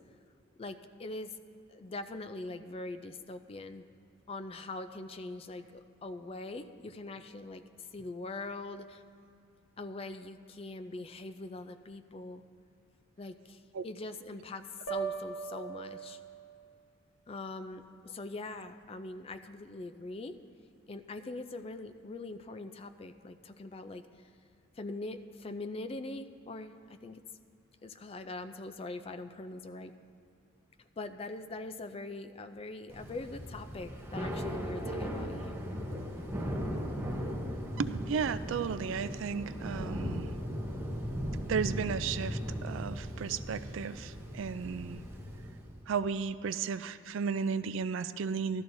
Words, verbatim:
like it is definitely like very dystopian on how it can change like a way you can actually like see the world, a way you can behave with other people. Like it just impacts so so so much. Um, so yeah, I mean, I completely agree, and I think it's a really really important topic. Like talking about like femini- femininity, or I think it's it's called like that. I'm so sorry if I don't pronounce it right. But that is that is a very a very a very good topic that actually we were talking about here. Yeah, totally. I think um, there's been a shift of perspective in how we perceive femininity and masculinity